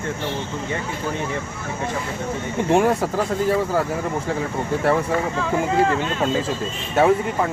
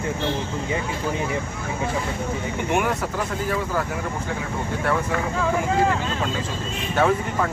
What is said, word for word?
ओळखून घ्या की कोणी हे कशा पद्धतीने दोन हजार सतरा साली ज्यावेळेस राजेंद्र भोसले कलेक्टर होते त्यावेळेस मुख्यमंत्री देवेंद्र फडणवीस होते त्यावेळेस की